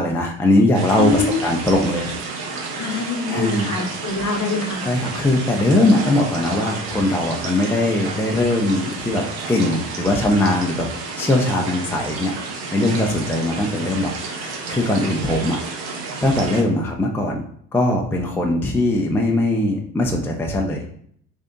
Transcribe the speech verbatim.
เลยนะอันนี้อยากเล่าประสบการณ์ตลกเลยใช่ครับคือแต่เดิมมันก็บอกก่อนนะว่าคนเราอ่ะมันไม่ได้ได้เริ่มที่แบบเก่งหรือว่าชำนาญหรือแบบเชี่ยวชาญในสายเนี่ยในเรื่องที่เราสนใจมาตั้งแต่เริ่มหรอกคือก่อนอื่นผมอ่ะตั้งแต่เริ่มอะครับเมื่อก่อนก็เป็นคนที่ไม่ไม่ไม่สนใจแฟชั่นเลย